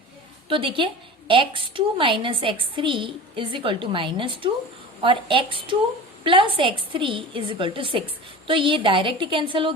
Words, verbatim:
तो देखिए x to minus x three is equal to minus two और x two plus x three is equal to six. तो ये direct cancel हो